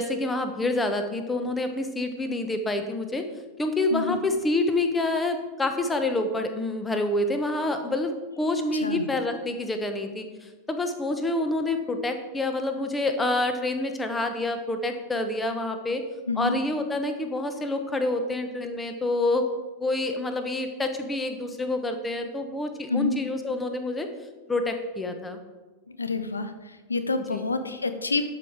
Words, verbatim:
जैसे कि वहाँ भीड़ ज़्यादा थी तो उन्होंने अपनी सीट भी नहीं दे पाई थी मुझे क्योंकि हुँ, वहाँ हुँ। पे सीट में क्या है काफ़ी सारे लोग पड़े उम, भरे हुए थे। वहाँ मतलब कोच में अच्छा। ही पैर रखने की जगह नहीं थी। तो बस मुझे उन्होंने प्रोटेक्ट किया मतलब मुझे अ, ट्रेन में चढ़ा दिया, प्रोटेक्ट कर दिया वहाँ पे हुँ, और हुँ। ये होता है ना कि बहुत से लोग खड़े होते हैं ट्रेन में तो कोई मतलब ये टच भी एक-दूसरे को करते हैं तो वो ची हुँ, उन हुँ। चीज़ों से उन्होंने मुझे प्रोटेक्ट किया था। अरे वाह! ये तो जी। बहुत ही अच्छी